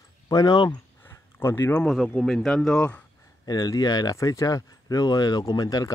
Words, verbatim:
Bueno, continuamos documentando en el día de la fecha, luego de documentar